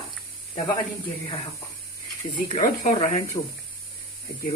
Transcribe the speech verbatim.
دابا غادي ندير لها هكا الزيت العود حره ها نتوما ديروا